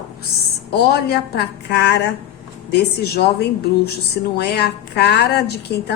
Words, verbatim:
Olha pra cara desse jovem bruxo, se não é a cara de quem tá